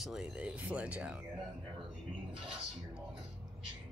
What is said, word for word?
Eventually, they fledge out.